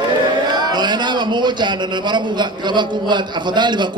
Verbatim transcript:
Noena bamugo cyane na baravuga bakubwata afadhali